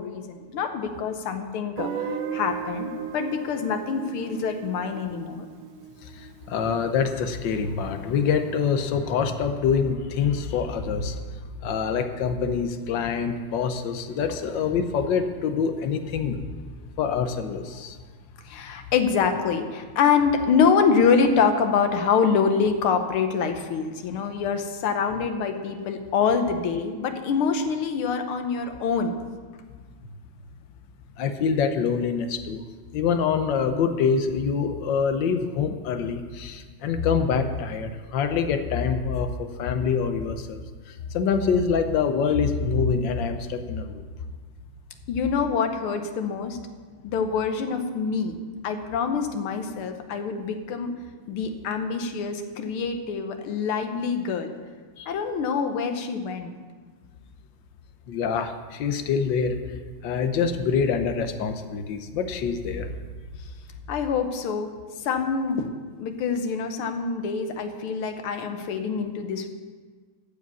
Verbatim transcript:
reason. Not because something uh, happened, but because nothing feels like mine anymore. Uh, that's the scary part. We get uh, so caught up doing things for others, uh, like companies, client, bosses. That's uh, we forget to do anything for ourselves. Exactly. And no one really talk about how lonely corporate life feels. You know, you're surrounded by people all the day, but emotionally you're on your own. I feel that loneliness too. Even on uh, good days, you uh, leave home early and come back tired. Hardly get time uh, for family or yourself. Sometimes it's like the world is moving and I'm stuck in a loop. You know what hurts the most? The version of me I promised myself I would become the ambitious, creative, lively girl. I don't know where she went. Yeah, she's still there, uh, just buried under responsibilities, but she's there. I hope so. Some because you know some days I feel like I am fading into this